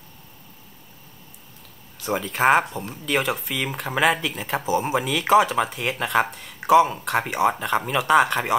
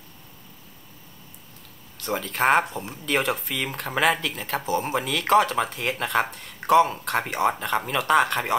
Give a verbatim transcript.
สวัสดีครับผมเดียวจากฟิล์มคาเมราดิกนะครับผมวันนี้ก็จะมาเทสนะครับกล้อง Capios นะครับ Minolta Capios